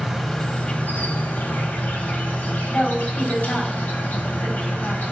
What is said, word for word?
No, he does not, said Kit Carson.